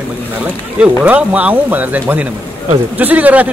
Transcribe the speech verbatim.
मैले उनीहरूलाई ए हो र म आउँ भनेर चाहिँ भनिनँ मैले। हजुर जसरी गरेर